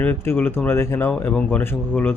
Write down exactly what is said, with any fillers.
বিভক্তিগুলো তোমরা দেখে নাও এবং গণসংখ্যাগুলো